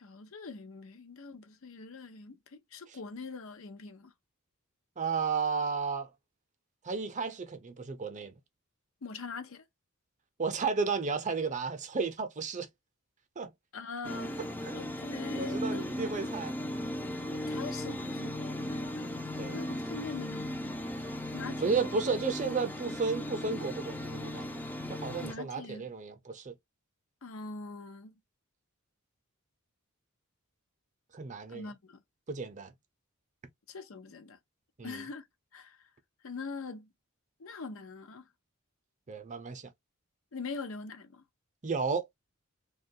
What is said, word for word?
调制饮品，但不是一类饮品，是国内的饮品吗？啊、它一开始肯定不是国内的，抹茶拿铁。我猜得到你要猜这个答案，所以它不是。啊我知道，OK，你一定会猜。一开始不是国内的，对，但是现在有拿不是铁。不是，就现在不分不分国不国内，就好像你说拿铁拿铁，这种一样，不是。嗯，很难，这个那不简单。确实不简单。嗯，那那好难啊！对，慢慢想。里面有牛奶吗？有。